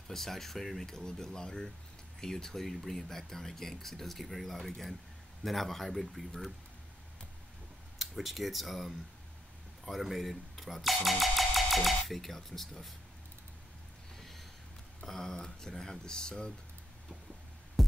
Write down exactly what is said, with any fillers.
a saturator, make it a little bit louder, and utility to bring it back down again, because it does get very loud again. And then I have a hybrid reverb, which gets um, automated throughout the song for like fake outs and stuff. Uh, then I have the sub.